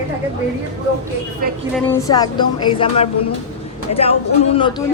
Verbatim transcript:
এটাকে বেরিয়ে পুরো কেক ফেক কিনে নিয়েছে একদম। এই যে আমার বোনু, এটা অনুর নতুন